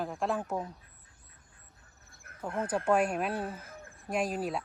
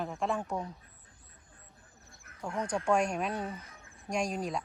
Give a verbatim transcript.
ก็กำลังปรุงเขาคงจะปล่อยให้มันใหญ่อยู่นี่แหละ